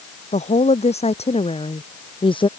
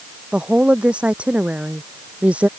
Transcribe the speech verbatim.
The whole of this itinerary resembles